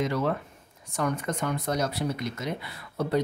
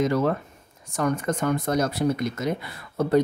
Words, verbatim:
होगा साउंड्स का साउंड्स वाले ऑप्शन में क्लिक करें और